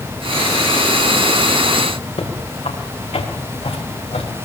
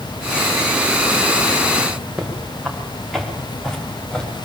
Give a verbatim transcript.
(no speech)